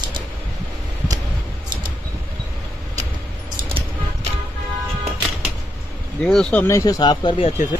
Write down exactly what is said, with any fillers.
देखिए दोस्तों, हमने इसे साफ कर दिया अच्छे से।